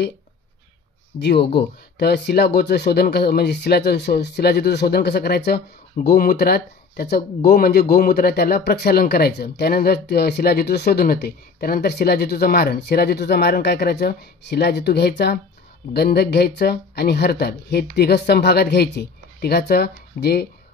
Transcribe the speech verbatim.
जीव गो. तर शिला गोचं शोधन कसं म्हणजे शिलाचं शो शिलाजितूचं शोधन कसं करायचं? गोमूत्रात त्याचं गो म्हणजे गोमूत्रात त्याला प्रक्षालन करायचं. त्यानंतर शिलाजितूचं शोधन होते. त्यानंतर शिलाजितूचं मारण. शिलाजितूचं मारण काय करायचं? शिलाजितू घ्यायचा, गंधक घ्यायचं आणि हरताल हे तिघं समभागात घ्यायचे. तिघाचं जे